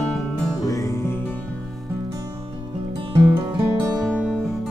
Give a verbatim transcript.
away.